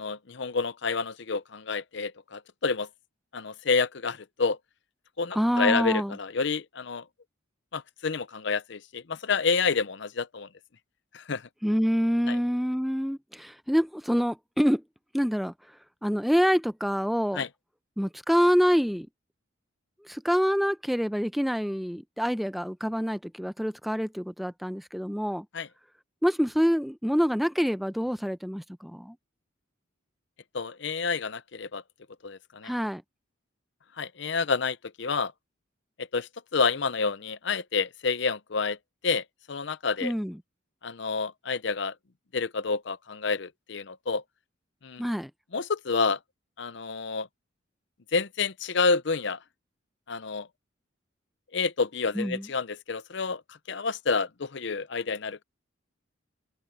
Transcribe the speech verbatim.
の、日本語の会話の授業を考えてとか、ちょっとでも、あの、制約があると、そこの中から選べるああ。から、より、あの、ま、普通にも考えやすいし、ま、それは エーアイ でも同じだと思うんですね。ふーはい。ん。でもその、なんだろう、あの、エーアイ とかを、はい。もう使わない使わなければできないアイデアが浮かばない時は、それを使われるということだったんですけども、はい。もしもそういうものがなければどうされてましたか？えっと、エーアイ がなければっていうことですかね。はい。はい、エーアイ がない時は、えっと、一つは今のように、あえて制限を加えて、その中で、うん。あの、アイデアが出るかどうかを考えるっていうのと、うん、はい。もう一つは、あの、全然違う分野、あの、A と B は全然うん。違うんですけど、それを掛け合わしたらどういうアイデアになる